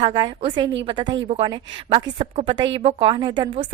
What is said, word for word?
भागा है, उसे नहीं पता था ईबो कौन है, बाकी सबको पता है ईबो कौन है। देन वो